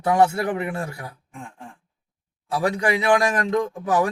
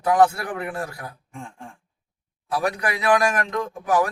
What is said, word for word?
പത്താം ക്ലാസ്സിലൊക്കെ പഠിക്കണ ചെറുക്കനാ. അവൻ കഴിഞ്ഞ തവണ കണ്ടു. അപ്പൊ അവൻ